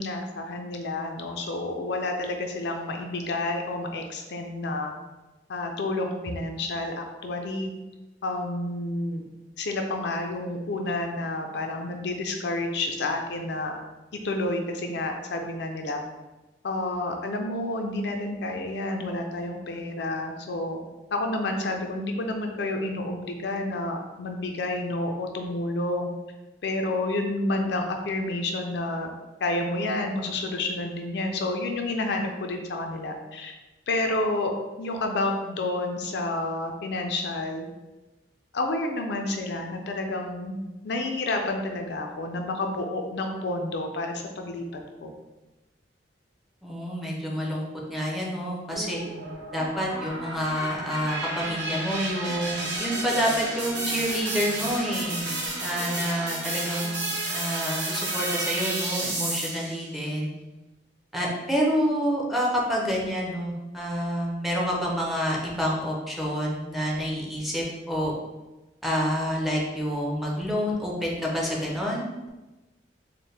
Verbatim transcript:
inaasahan nila 'no. So, wala talaga silang maibigay o ma-extend na, ah, tulong pinansiyal. Actually, um, sila pa nga yung una na parang nagdi-discourage sa akin na ituloy kasi nga sabi nga nila, "Ah, alam mo hindi natin kaya 'yan, wala tayong pera." So, ako naman sabi ko, "Hindi ko naman kayo inoobliga na magbigay 'no o tumulong." Pero yun man lang affirmation na, "Kaya mo 'yan, masosolusyunan din 'yan." So, yun yung hinahanap ko din sa kanila. Pero yung about dun sa financial, aware naman sila na talagang nahihirapan talaga ako na makabuo ng pondo para sa paglipat ko. Oh, medyo malungkot nga 'yan 'no, kasi dapat yung mga, ah, kapamilya mo yung yun pa dapat yung cheerleader mo, eh, ah, na talagang, ah, susuporta sa'yo 'no, emotionally din. At pero, ah, kapag ganyan 'no, ah, meron ka bang mga ibang option na naiisip o, ah, like yung mag-loan, open ka ba sa gano'n?